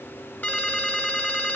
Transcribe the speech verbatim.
(no speech)